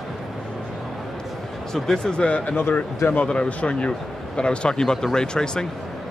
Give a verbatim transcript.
So this is a, another demo that I was showing you, that I was talking about the ray tracing.